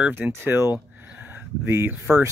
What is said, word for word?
until the first